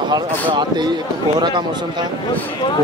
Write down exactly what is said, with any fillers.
हर अब आते ही एक कोहरा का मौसम था।